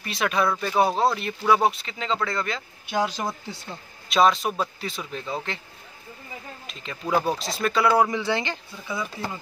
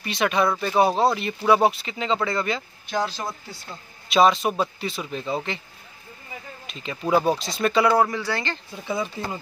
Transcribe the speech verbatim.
Piece अठारह रुपये का होगा। और ये पूरा बॉक्स कितने का पड़ेगा भैया? चार सौ बत्तीस का। चार सौ बत्तीस रुपये का। ओके ठीक है, पूरा बॉक्स। इसमें कलर और मिल जाएंगे सर? कलर तीन